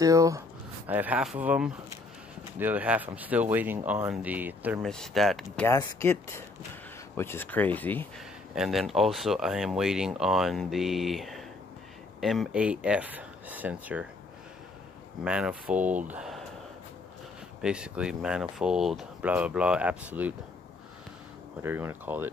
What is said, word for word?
still. I have half of them. The other half I'm still waiting on the thermostat gasket, which is crazy. And then also I am waiting on the M A F sensor, manifold, basically manifold, blah blah blah, absolute, whatever you want to call it.